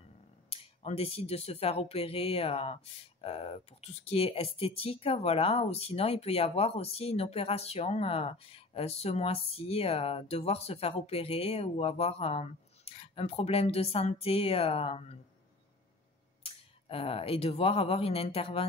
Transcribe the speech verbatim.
on décide de se faire opérer euh, euh, pour tout ce qui est esthétique, voilà, ou sinon il peut y avoir aussi une opération euh, euh, ce mois-ci, euh, devoir se faire opérer ou avoir euh, un problème de santé euh, euh, et devoir avoir une intervention